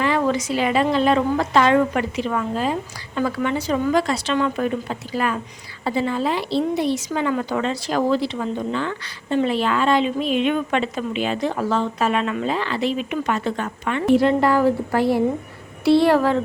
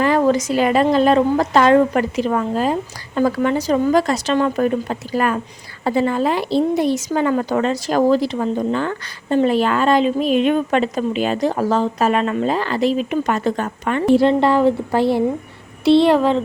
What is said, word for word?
ஒரு சில இடங்களில் ரொம்ப தாழ்வுபடுத்திடுவாங்க. நமக்கு மனசு ரொம்ப கஷ்டமாக போயிடும் பார்த்திங்களா. அதனால் இந்த இஸ்மை நம்ம தொடர்ச்சியாக ஓதிட்டு வந்தோம்னா நம்மளை யாராலையுமே இழிவுபடுத்த முடியாது. அல்லாஹ் தஆலா நம்மளை அதை விட்டும் பாதுகாப்பான். இரண்டாவது பயன், தீயவர்